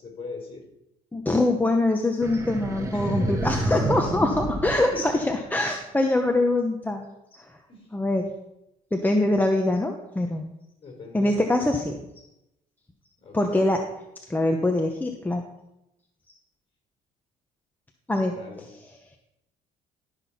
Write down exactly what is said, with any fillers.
¿Se puede decir? Bueno, ese es un tema un poco complicado. vaya, vaya pregunta. A ver, depende de la vida, ¿no? Pero depende. En este caso sí. Porque la, claro, él puede elegir, claro. A ver,